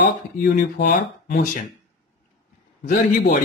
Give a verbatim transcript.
Of uniform motion. जर ही body